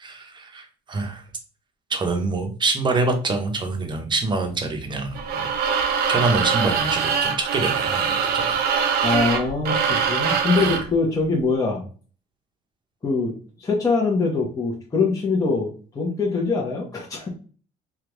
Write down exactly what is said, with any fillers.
아, 저는 뭐 신발 해봤자 저는 그냥 십만 원짜리 그냥 편안한 신발 위주로 좀 찾게 되더라고요. 저는. 아, 그렇구나. 근데 그, 그 저기 뭐야? 그 세차하는데도 그 그런 취미도 돈 꽤 들지 않아요?